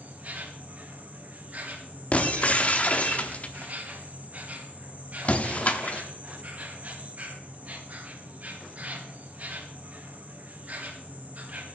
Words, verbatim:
(no speech)